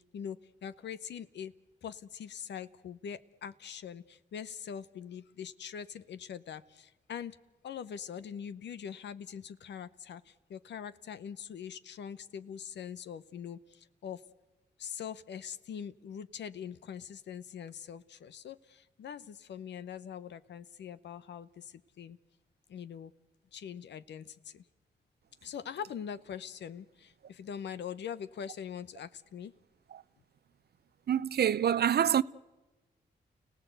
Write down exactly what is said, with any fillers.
You know, you're creating a positive cycle where action, where self belief, they strengthen each other. And all of a sudden, you build your habit into character, your character into a strong, stable sense of, you know, of self esteem rooted in consistency and self trust. So that's it for me, and that's how what I can say about how discipline, you know, change identity. So I have another question, if you don't mind, or do you have a question you want to ask me? Okay, but I have some.